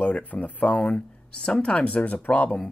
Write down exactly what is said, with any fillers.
load it from the phone. Sometimes there's a problem